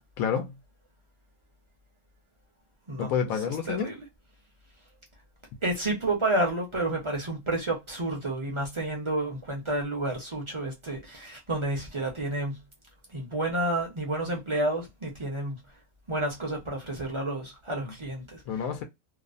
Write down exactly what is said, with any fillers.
Claro. ¿No No, puede eso es pagarlo, señor? terrible. Eh, sí puedo pagarlo, pero me parece un precio absurdo y más teniendo en cuenta el lugar sucho este, donde ni siquiera tiene ni buena, ni buenos empleados, ni tienen buenas cosas para ofrecerle a los, a los clientes. Pero no va a ser